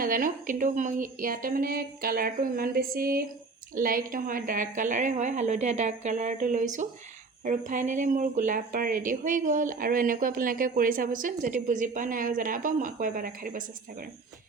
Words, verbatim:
নাজানো, কিন্তু মই ইয়াতে মানে কালাৰটো ইমান বেছি লাইক নহয়, ডাৰ্ক কালাৰে হয়, হালধীয়া ডাৰ্ক কালাৰটো লৈছোঁ। আৰু ফাইনেলি মোৰ গোলাপ পাৰ ৰেডি হৈ গ'ল। আৰু এনেকুৱা আপোনালোকে কৰি চাবচোন, যদি বুজি পোৱা নাই আৰু জনাব, মই আকৌ এবাৰ দেখাই দিব চেষ্টা কৰিম।